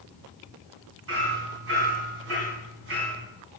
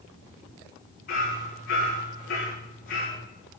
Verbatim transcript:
(no speech)